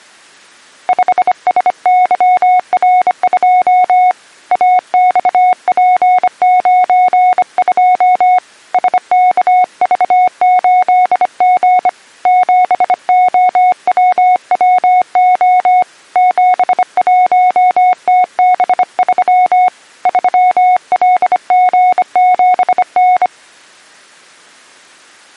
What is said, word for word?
(no speech)